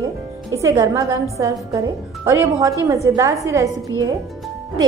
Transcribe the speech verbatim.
इसे गर्मा गर्म सर्व करें और ये बहुत ही मज़ेदार सी रेसिपी है।